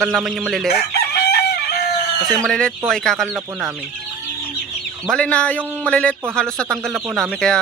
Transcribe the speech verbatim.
Kakal naman yung maliliit. Kasi yung maliliit po ay kakal na po namin. Bali na yung maliliit po halos natanggal na po namin kaya